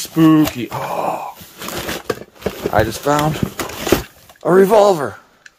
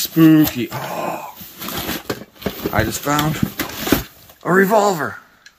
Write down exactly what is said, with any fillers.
Spooky. Oh, I just found a revolver.